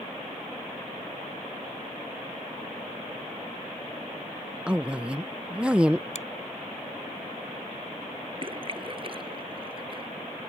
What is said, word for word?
Oh, William. William.